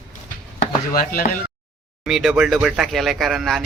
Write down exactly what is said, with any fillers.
म्हणजे वाट लागायला मी डबल डबल टाकलेला आहे कारण